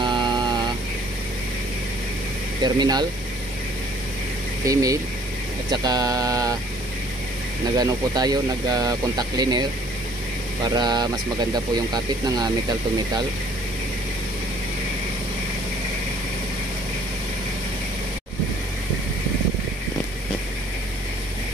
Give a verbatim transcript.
uh, terminal female at saka nagano po tayo, nag uh, contact cleaner para mas maganda po yung kapit ng uh, metal to metal.